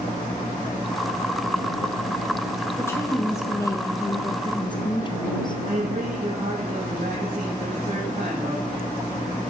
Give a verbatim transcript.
The training is for those who have worked on screen tools. I read your article in the magazine for the third time, though.